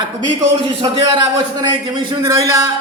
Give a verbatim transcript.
भी कौन सजेबार आवश्यकता नहीं, जमी रहा